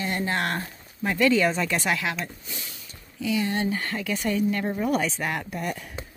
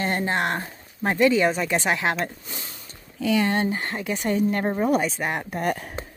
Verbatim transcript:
in uh, my videos. I guess I haven't. And I guess I never realized that, but